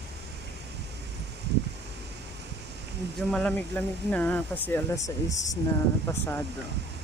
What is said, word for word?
Medyo malamig-lamig na kasi alas sais na pasado.